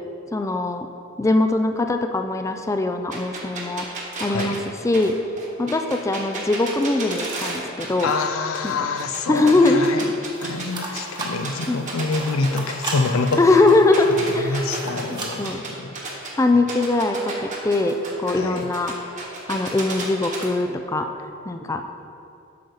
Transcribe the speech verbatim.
その地元の方とかもいらっしゃるような温泉もありますし、私たちあの地獄巡りをしたんですけど、ああそうね、ありましたね、地獄巡りとかそんなのありましたね。半日ぐらいかけてこういろんなあの海地獄とかなんか